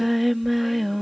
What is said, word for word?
I'm my own.